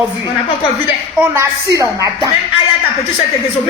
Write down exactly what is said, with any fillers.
On a pas encore vu. On a assis là, on attend. Même Aya ta petite soeur te désobéit.